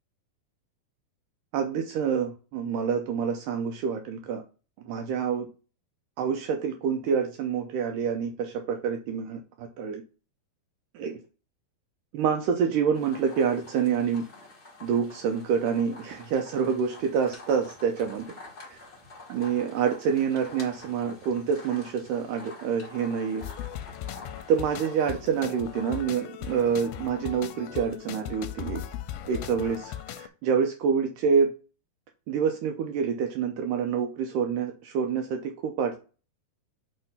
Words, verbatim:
अगदीच अ, मला तुम्हाला सांगूशी वाटेल का माझ्या आयु आयुष्यातील कोणती अडचण मोठी आली आणि कशाप्रकारे ती मी हा हाताळली. माणसाचं जीवन म्हटलं की अडचणी आणि दुःख, संकट आणि ह्या सर्व गोष्टी तर असताच त्याच्यामध्ये. आणि अडचणी येणार नाही असं मा कोणत्याच मनुष्याचं अड अ, हे नाहीये. तर माझी जी अडचण आली होती ना, मी अ, माझी नोकरीची अडचण आली होती एक एका वेळेस. ज्यावेळेस कोव्हिडचे दिवस निघून गेले त्याच्यानंतर मला नोकरी सोडण्या शोधण्यासाठी खूप अड